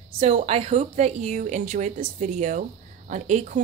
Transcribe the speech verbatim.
So I hope that you enjoyed this video on acorn